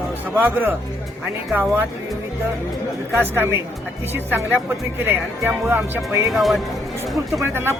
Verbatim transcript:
सभागृह आणि गावात विविध विकास कामे अतिशय चांगल्या पद्धतीने केले आणि त्यामुळे आमच्या पै गावात उत्स्फूर्तपणे त्यांना